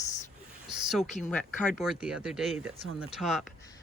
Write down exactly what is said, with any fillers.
soaking wet cardboard the other day that's on the top,